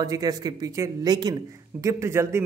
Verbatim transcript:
logic है इसके पीछे, लेकिन गिफ्ट जल्दी